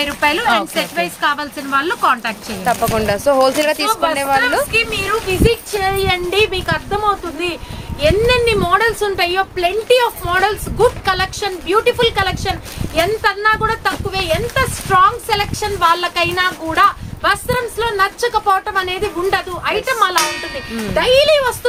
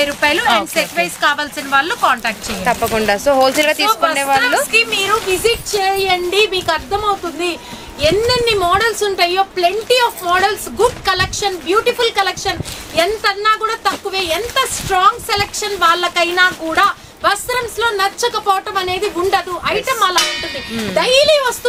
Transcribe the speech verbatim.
రూపాయలు. Set wise కావాల్సిన వాళ్ళు కాంటాక్ట్ చేయండి తప్పకుండా. సో హోల్సేల్ గా తీసుకునే వాళ్ళు మీరు విజిట్ చేయండి, మీకు అర్థమవుతుంది ఎన్నెన్ని మోడల్స్ ఉంటాయో. Plenty of models, good collection, beautiful collection. ఎంత అన్నా కూడా తక్కువే. ఎంత స్ట్రాంగ్ సెలెక్షన్ వాళ్ళకైనా కూడా వస్త్రంస్ లో నచ్చకపోవటం అనేది ఉండదు. ఐటమ్ అలా ఉంటుంది. డైలీ వస్తూ